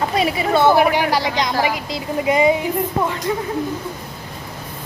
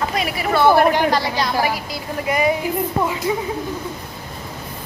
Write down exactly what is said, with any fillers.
അപ്പൊ എനിക്കൊരു വ്ലോഗ് എടുക്കാൻ നല്ല ക്യാമറ കിട്ടിയിരിക്കുന്നു.